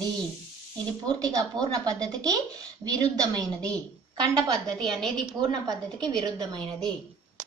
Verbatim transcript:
ఇది పూర్తిగా పూర్ణ పద్ధతికి విరుద్ధమైనది. ఖండ పద్ధతి అనేది పూర్ణ పద్ధతికి విరుద్ధమైనది.